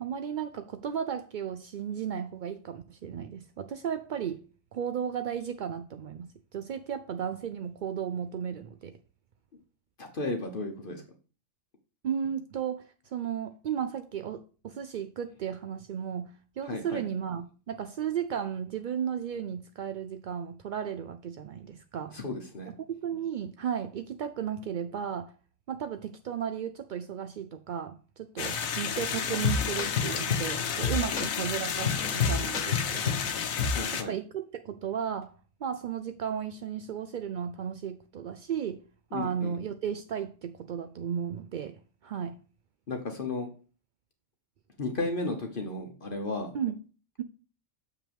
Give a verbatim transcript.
あまりなんか言葉だけを信じない方がいいかもしれないです。私はやっぱり行動が大事かなって思います。女性ってやっぱ男性にも行動を求めるので。例えばどういうことですか？うーんと、その、今さっきお、お寿司行くっていう話も、要するはいはい。にまあ、なんか数時間自分の自由に使える時間を取られるわけじゃないですか。そうですね。本当に、はい、行きたくなければ、まあ多分適当な理由、ちょっと忙しいとか、ちょっと日程確認するって言って、こううまくはぐらかしていかないといけない。やっぱはいはい。行くってことは、まあその時間を一緒に過ごせるのは楽しいことだし、うんうあのん。予定したいってことだと思うので、はい。なんかそのにかいめの時のあれは、うん。